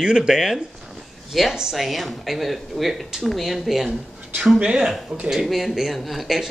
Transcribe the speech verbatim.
Are you in a band? Yes, I am. I'm a, we're a two-man band. Two-man? Okay. Two-man band. Uh, actually.